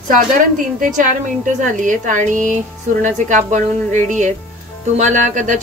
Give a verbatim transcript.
साधारण तीन ते चार मिनिटं झाली आहेत आणि सुरणाचे काप बनवून रेडी आहेत. तुम्हाला कदाचित